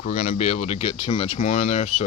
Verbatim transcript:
we're going to be able to get too much more in there. So